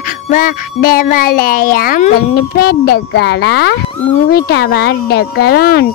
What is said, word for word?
దేవాలయం అన్ని పెద్ద మూవీ టవర్ దగ్గర